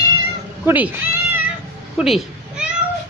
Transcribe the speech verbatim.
குடி குடி